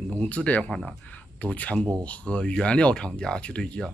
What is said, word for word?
农资这一块呢，都全部和原料厂家去对接。